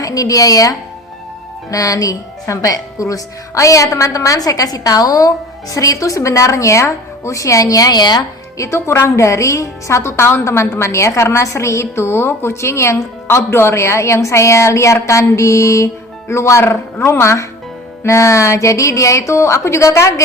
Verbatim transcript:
Ini dia ya. Nah nih sampai kurus. Oh ya teman-teman, saya kasih tahu, Sri itu sebenarnya usianya ya itu kurang dari satu tahun teman-teman ya, karena Sri itu kucing yang outdoor ya, yang saya liarkan di luar rumah. Nah jadi dia itu, aku juga kaget.